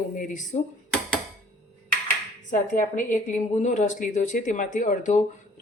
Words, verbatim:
ઉમેરીશું. સાથે આપણે એક લીંબુનો રસ લીધો છે, તેમાંથી અડધો